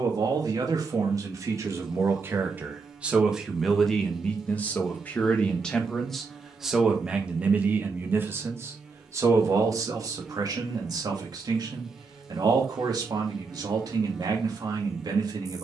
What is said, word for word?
Of all the other forms and features of moral character, so of humility and meekness, so of purity and temperance, so of magnanimity and munificence, so of all self-suppression and self-extinction, and all corresponding exalting and magnifying and benefiting of